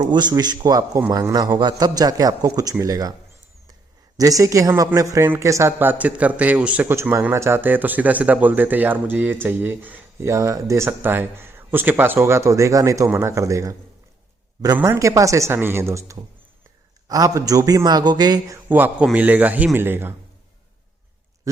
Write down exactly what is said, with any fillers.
उस विश को आपको मांगना होगा, तब जाके आपको कुछ मिलेगा। जैसे कि हम अपने फ्रेंड के साथ बातचीत करते हैं, उससे कुछ मांगना चाहते हैं तो सीधा सीधा बोल देते हैं यार मुझे ये चाहिए, या दे सकता है, उसके पास होगा तो देगा, नहीं तो मना कर देगा। ब्रह्मांड के पास ऐसा नहीं है दोस्तों। आप जो भी मांगोगे वो आपको मिलेगा ही मिलेगा।